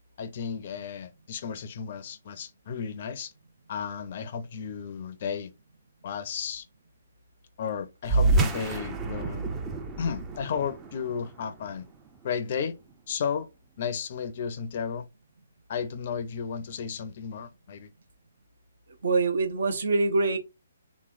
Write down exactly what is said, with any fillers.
I think uh, this conversation was was really nice, and I hope your day was, or I hope your day will. I hope you have a great day. So nice to meet you, Santiago. I don't know if you want to say something more, maybe. Well, it was really great